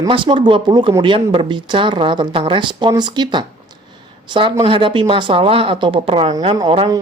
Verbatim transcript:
Mazmur dua puluh kemudian berbicara tentang respons kita. Saat menghadapi masalah atau peperangan, orang